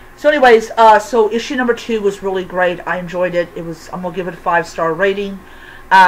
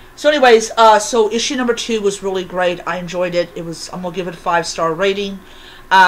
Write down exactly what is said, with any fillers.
So anyways, uh, so issue number two was really great. I enjoyed it. It was, I'm going to give it a five-star rating.